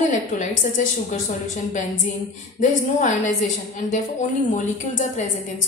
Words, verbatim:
electrolytes such as sugar solution, benzene, there is no ionization and therefore only molecules are present in